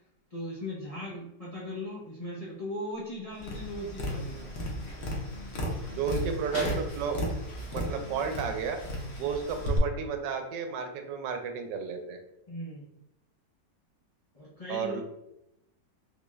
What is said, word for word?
तो इसमें झाग पता कर लो, इसमें से तो वो वो चीज़ डाल देते हैं, वो चीज़ डाल जो उनके प्रोडक्ट में फ्लॉ मतलब फॉल्ट आ गया, वो उसका प्रॉपर्टी बता के मार्केट में मार्केटिंग कर लेते हैं। और, और